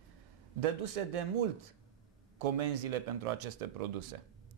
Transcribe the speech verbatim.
dăduse de mult comenzile pentru aceste produse.